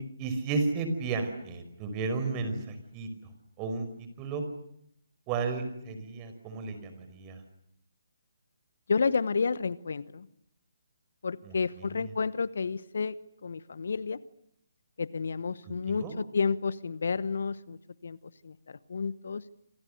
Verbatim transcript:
Y si ese viaje tuviera un mensajito o un título, ¿cuál sería? ¿Cómo le llamarías? Yo la llamaría El Reencuentro, Muy porque fue un bien. reencuentro que hice con mi familia, que teníamos ¿Contigo? mucho tiempo sin vernos, mucho tiempo sin estar juntos.